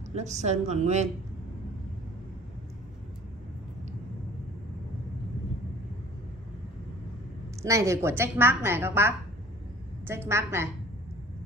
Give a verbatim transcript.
lớp sơn còn nguyên. Này thì của check mark này các bác, check mark này.